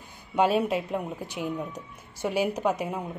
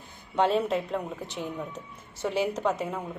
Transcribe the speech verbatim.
வளையம் டைப்பில் உங்களுக்கு செயின் வருது. ஸோ லென்த்து பார்த்தீங்கன்னா உங்களுக்கு